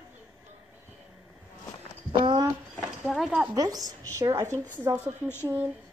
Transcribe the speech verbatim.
Um, then I got this shirt. I think this is also from Shein.